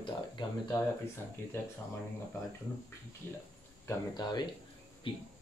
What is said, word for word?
ගම්‍යතාවේ අපි සංකේතයක් සාමාන්‍යයෙන් අපට කරන p කියලා. ගම්‍යතාවේ p.